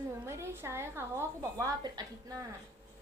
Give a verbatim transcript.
หนูไม่ได้ใช้ค่ะเพราะว่าครูบอกว่าเป็นอาทิตย์หน้า